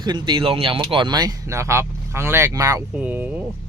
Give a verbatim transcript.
ขึ้นตีลงอย่างเมื่อก่อนไหมนะครับครั้งแรกมาโอ้โห